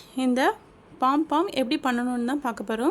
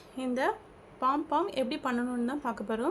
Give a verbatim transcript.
இந்த bomb bomb எப்படி பண்ணணும்னு தான் பார்க்க போகிறோம்.